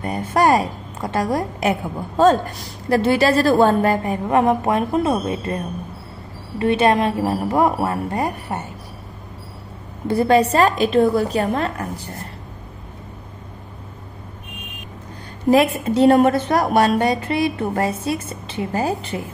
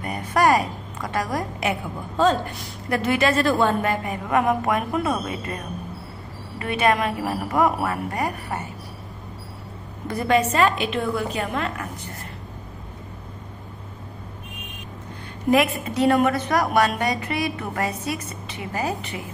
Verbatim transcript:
five কটা গৈ এক হ'ব হল দা দুইটা যেটো one by five হ'ব আমাৰ পয়েন্ট কোনটো হ'ব এটোৱে হ'ব দুইটা আমাৰ কিমান হ'ব one by five বুজি পাইছা এটো হৈ গল কি আমাৰ আনসাৰ নেক্সট ডি নম্বৰটো সোৱা one by three two by six three by three